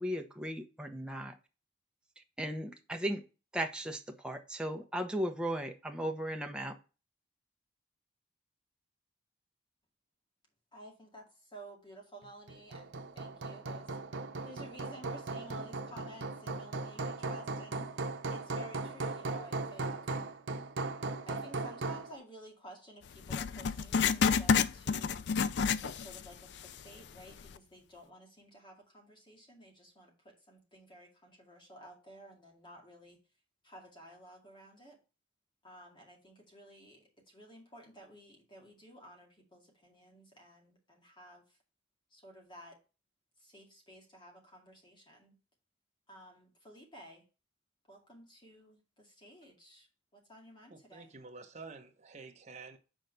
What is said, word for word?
we agree or not. And I think that's just the part. So I'll do a Roy. I'm over and I'm out. I think that's so beautiful, Melanie, and thank you. There's a reason we're seeing all these comments, and Melanie, you addressed, and it's very true. You know, I think I think sometimes I really question if people are posting sort of like a clickbait, right? Because they don't want to seem to have a conversation. They just want to put something very controversial out there and then not really have a dialogue around it. Um, and I think it's really it's really important that we that we do honor people's opinions and and have sort of that safe space to have a conversation. Um, Felipe, welcome to the stage. What's on your mind well, today? Thank you, Melissa, and hey, Ken.